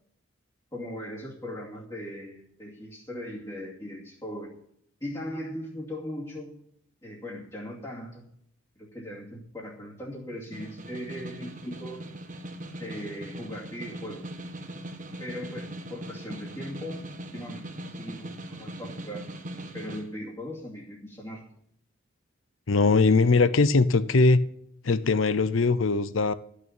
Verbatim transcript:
como ver esos programas de, de History y de, y de Discovery. Y también disfruto mucho, eh, bueno, ya no tanto, creo que ya no por acá no tanto, pero sí eh, disfruto eh, jugar videojuegos. Pero pues por cuestión de tiempo, últimamente no he vuelto a jugar, pero los videojuegos también me gustan harto. No, y mi- mira que siento que el tema de los videojuegos da